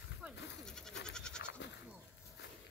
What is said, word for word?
(no speech)